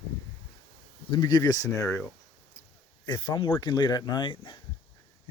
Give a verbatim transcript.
let me give you a scenario. If I'm working late at night